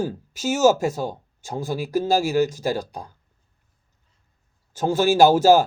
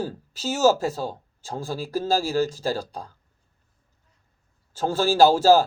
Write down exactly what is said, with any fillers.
피유 앞에서 정선이 끝나기를 기다렸다. 정선이 나오자